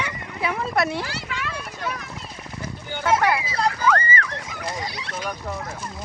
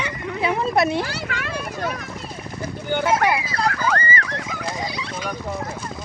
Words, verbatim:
কেমন পানি?